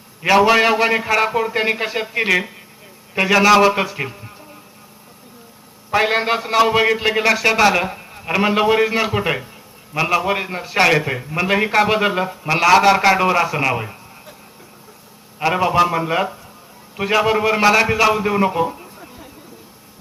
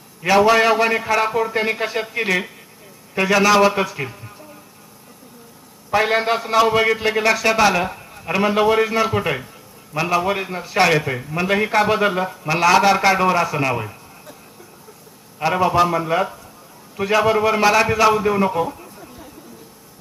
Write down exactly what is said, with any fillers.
यावा यावाने खडाखोड त्यांनी कशात केली? त्याच्या नावातच केली. पहिल्यांदाच नाव बघितलं की लक्षात आलं, अरे म्हणलं ओरिजिनल कुठे आहे? म्हणला ओरिजिनल शाळेत आहे. म्हणलं ही का बदललं? म्हणलं आधार कार्डवर असं नाव आहे. अरे बाबा म्हणलं तुझ्या बरोबर मला बी जाऊ देऊ नको.